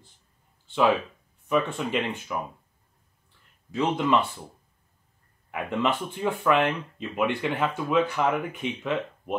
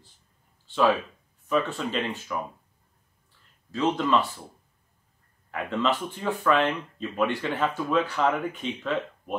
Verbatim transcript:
So focus on getting strong. Build the muscle. Add the muscle to your frame. Your body's going to have to work harder to keep it.